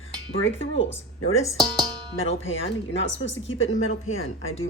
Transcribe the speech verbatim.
Break the rules. Notice, metal pan. You're not supposed to keep it in a metal pan. I do